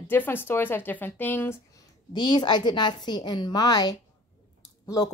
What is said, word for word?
Different stores have different things. These I did not see in my local